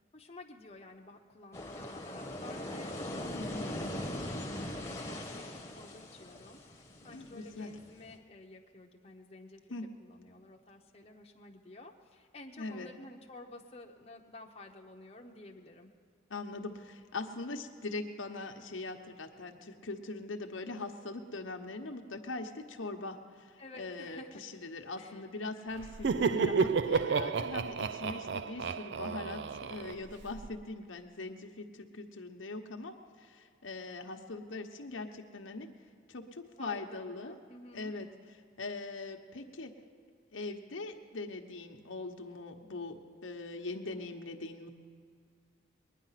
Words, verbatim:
Hoşuma gidiyor yani bak kullanmak. Sanki böyle genzimi e, yakıyor gibi, hani zencefil de kullanıyorlar, o tarz şeyler hoşuma gidiyor. En çok evet. onların hani çorbasından faydalanıyorum diyebilirim. Anladım. Aslında direkt bana şeyi hatırlattı. Yani Türk kültüründe de böyle hastalık dönemlerinde mutlaka işte çorba evet. e, pişirilir. Aslında biraz hem sinirleri hem içine işte bir sürü baharat e, ya da bahsettiğim gibi hani zencefil Türk kültüründe yok ama e, hastalıklar için gerçekten hani çok çok faydalı. Hı hı. Evet. E, peki evde denediğin oldu mu bu e, yeni deneyimlediğin